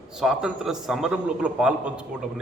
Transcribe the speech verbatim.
స్వాతంత్ర సమరం లోపల పాలు పంచుకోవడం